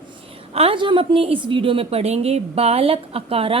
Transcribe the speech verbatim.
आज हम अपने इस वीडियो में पढ़ेंगे बालक आकारांत